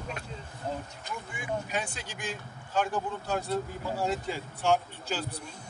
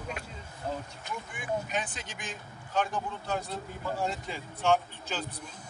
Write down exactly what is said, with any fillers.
Bu büyük pense gibi karga burun tarzı bir aletle sabit tutacağız biz bunu.